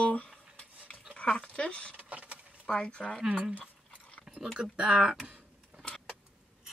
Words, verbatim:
Practice by Drake. Mm. Look at that.